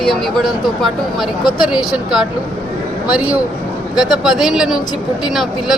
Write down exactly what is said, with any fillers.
ఇవ్వడంతో పాటు మరి కొత్త రేషన్ కార్డులు మరియు గత పదేళ్ల నుంచి పుట్టిన పిల్లలు